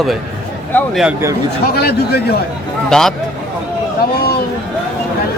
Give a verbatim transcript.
হবে সকালে দু কেজি হয় দাঁত